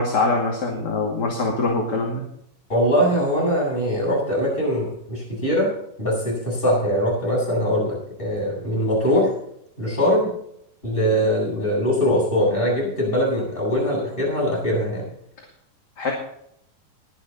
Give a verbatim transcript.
مرسى علم مثلا او مرسى مطروح والكلام ده؟ والله هو انا يعني رحت اماكن مش كتيره بس اتفسحت، يعني رحت مثلا هقول لك آه، من مطروح لشرم ل- للاقصر واسوان، يعني انا جبت البلد من اولها لاخرها لاخرها يعني.